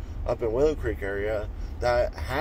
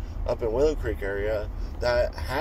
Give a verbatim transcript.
up in Willow Creek area that